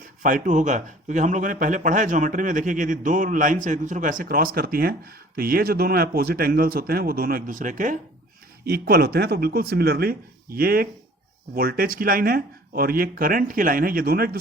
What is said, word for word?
Five to होगा, क्योंकि हम लोगों ने पहले पढ़ा है ज्योमेट्री में, देखिए कि यदि दो लाइन्स एक दूसरे को ऐसे क्रॉस करती हैं तो ये जो दोनों अपोजिट एंगल्स होते हैं वो दोनों एक दूसरे के इक्वल होते हैं। तो बिल्कुल सिमिलरली ये एक वोल्टेज की लाइन है और ये करंट की लाइन है, ये दोनों एक